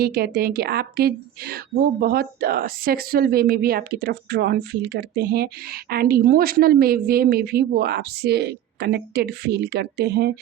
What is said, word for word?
ये कहते हैं कि आपके वो बहुत सेक्सुअल वे में भी आपकी तरफ ड्रॉन फील करते हैं एंड इमोशनल में वे में भी वो आपसे कनेक्टेड फील करते हैं।